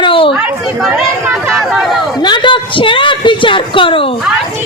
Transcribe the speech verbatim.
নাটক ছেড়ে বিচার করো।